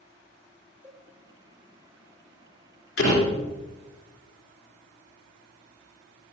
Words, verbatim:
(no speech)